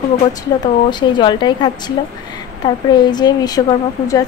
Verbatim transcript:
করছিল, তো সেই জলটাই খাচ্ছিল। তারপরে এই যে বিশ্বকর্মা পূজা